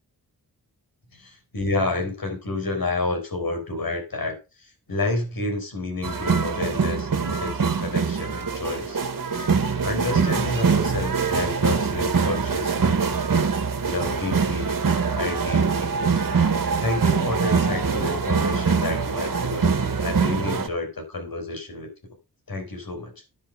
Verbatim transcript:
Yeah, in conclusion, I also want to add that life gains meaning through awareness, empathy, connection, and choice. Understanding ourselves helps us live consciously, love deeply, and heal deeply. Thank you for the insightful information that you have given. I really enjoyed the conversation with you. Thank you so much.